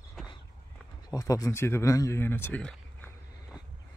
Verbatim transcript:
Otasining cheti bilan yegani chegara.